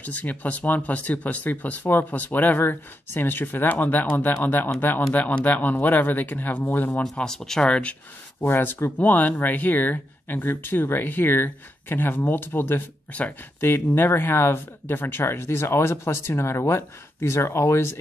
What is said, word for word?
just gonna get plus one, plus two, plus three, plus four, plus whatever. Same is true for that one, that one, that one, that one, that one, that one, that one, whatever. They can have more than one possible charge. Whereas group one right here and group two right here can have multiple diff, or sorry, they never have different charges. These are always a plus two no matter what. These are always